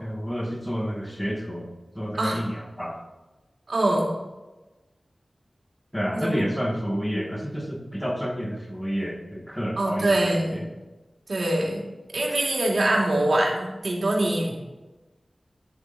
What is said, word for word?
哎，我有去做那个学徒，做大概一年啊，吧。嗯，对啊，那个也那算服务业，可是就是比较专业的服务业，对客人哦，好一点的服务业。对对，因为毕竟人家按摩完，顶多你